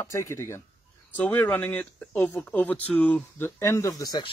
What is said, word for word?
take it again. So we're running it over over to the end of the section.